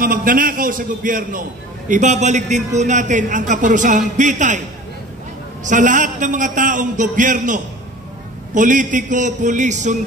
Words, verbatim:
Magnanakaw sa gobyerno, ibabalik din po natin ang kaparusahang bitay sa lahat ng mga taong gobyerno, politiko, pulis,